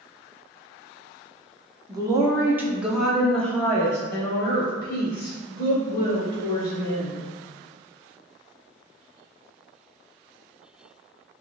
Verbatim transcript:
Glory to God in the highest, and on earth peace, goodwill towards men.